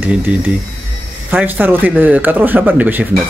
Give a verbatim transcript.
ዲ ዲ ዲ five star hotel ቀጥሮሽ ነበር እንደ በሼፍነት